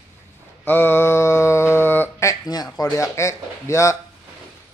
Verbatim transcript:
Eh, E-nya kalau dia E dia